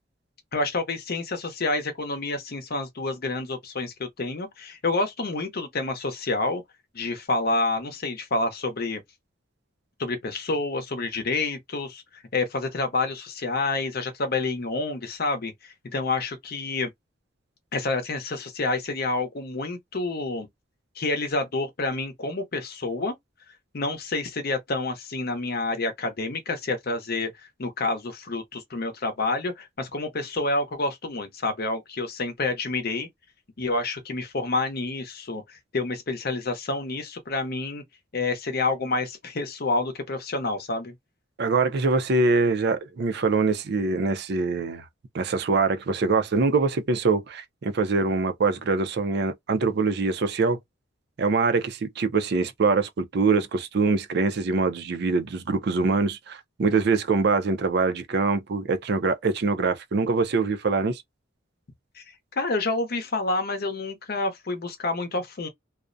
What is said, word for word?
Eu acho que talvez ciências sociais e economia, sim, são as duas grandes opções que eu tenho. Eu gosto muito do tema social, de falar, não sei, de falar sobre sobre pessoas, sobre direitos, é, fazer trabalhos sociais. Eu já trabalhei em O N G, sabe? Então, eu acho que essa ciências sociais seria algo muito realizador para mim como pessoa. Não sei se seria tão assim na minha área acadêmica, se ia trazer, no caso, frutos para o meu trabalho, mas como pessoa é algo que eu gosto muito, sabe? É algo que eu sempre admirei e eu acho que me formar nisso, ter uma especialização nisso, para mim, é, seria algo mais pessoal do que profissional, sabe? Agora que já você já me falou nesse, nesse, nessa sua área que você gosta, nunca você pensou em fazer uma pós-graduação em antropologia social? É uma área que, se, tipo assim, explora as culturas, costumes, crenças e modos de vida dos grupos humanos, muitas vezes com base em trabalho de campo, etnogra- etnográfico. Nunca você ouviu falar nisso? Cara, eu já ouvi falar, mas eu nunca fui buscar muito a fundo.